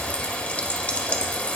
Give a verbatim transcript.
(no speech)